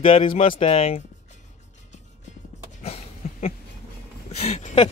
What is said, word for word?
Daddy's Mustang.